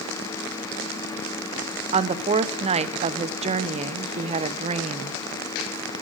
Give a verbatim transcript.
On the fourth night of his journeying he had a dream.